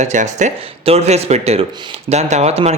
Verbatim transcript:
చేస్తే third phase పెట్టారు. దాని తర్వాత మనకి